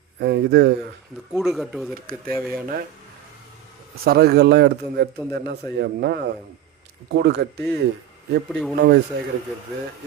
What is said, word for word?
இது இந்த கூடு கட்டுவதற்கு தேவையான சரகுகள்லாம் எடுத்து வந்து எடுத்து வந்து என்ன செய்யோம்னா கூடு கட்டி எப்படி உணவை சேகரிக்கிறது